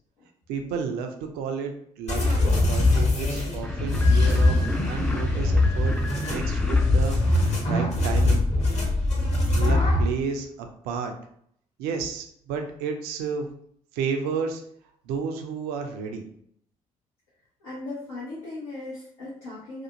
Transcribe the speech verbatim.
People love to call it luck, but failures often fear of unnoticed effort mixed with the right timing. Luck plays a part, yes, but it's uh, favors those who are ready. And the funny thing is, uh, talking